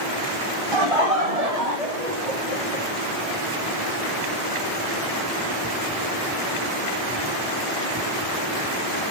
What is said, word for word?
(no speech)